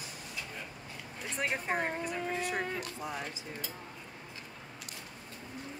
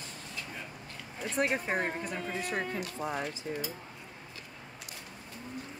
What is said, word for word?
It's like a fairy because I'm pretty sure it can fly too.